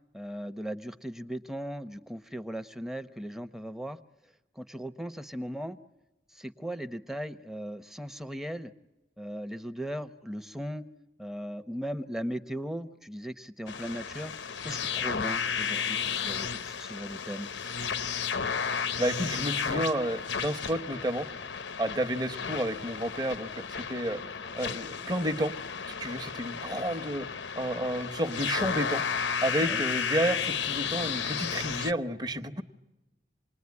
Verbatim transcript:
heu, de la dureté du béton, du conflit relationnel que les gens peuvent avoir. Quand tu repenses à ces moments, c'est quoi les détails, heu, sensoriels, heu, les odeurs, le son, heu, ou même la météo? Tu disais que c'était en pleine nature. Qu'est-ce qui te revient aujourd'hui sur ce genre de sur ce genre de thème? Bah, écoute, je me souviens, heu, d'un spot notamment à Davesnes-Cours avec mon grand-père, donc heu, c'était, heu heu, plein d'étangs, si tu veux. C'était une grande, heu, un un une sorte de champ d'étangs avec, heu, derrière ce petit étang, une petite rivière où on pêchait beaucoup